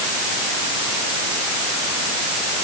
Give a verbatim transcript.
(no speech)